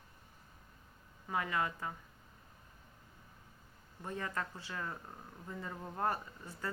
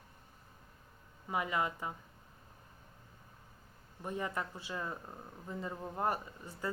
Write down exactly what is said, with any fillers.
малята. Бо я так уже винервувала,